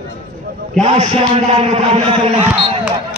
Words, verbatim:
क्या शानदार मुकाबला चल रहा है।